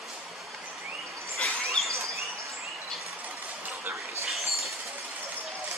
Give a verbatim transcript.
There he is.